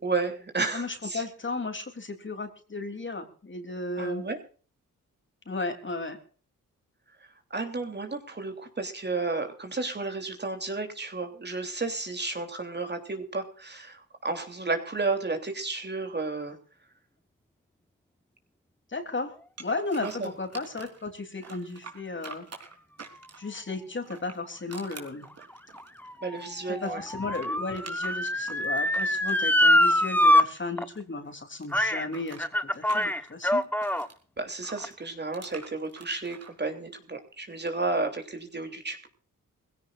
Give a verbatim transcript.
Ouais. Ah moi je prends pas le temps, moi je trouve que c'est plus rapide de le lire et Ah de ouais? ouais, ouais, ouais. Ah non, moi non pour le coup parce que, heu, comme ça je vois le résultat en direct, tu vois? Je sais si je suis en train de me rater ou pas, en fonction de la couleur, de la texture, heu D'accord. Ouais, non, mais Moi après ça pourquoi pas. C'est vrai que quand tu fais quand tu fais, heu, juste lecture, tu as pas forcément le Bah, le tu as visuel, pas ouais. forcément le ouais, le visuel de ce que ça doit après souvent tu as tu as un visuel de la fin du truc, mais enfin ça ressemble Please, jamais à ce this que is toi the tu as fait de toute police. façon. Don't move. Bah, c'est ça, c'est que généralement ça a été retouché et compagnie et tout. Bon, tu me diras avec les vidéos YouTube.